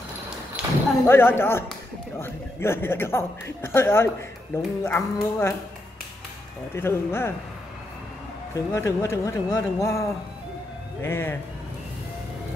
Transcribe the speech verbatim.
Ôi trời trời, ghê vậy con. Trời ơi, đụng âm luôn à. Trời, thấy thương quá. Thương quá, thương quá, thương quá, thương quá, thương quá. Nè.